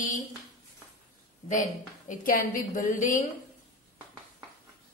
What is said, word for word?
Then it can be building,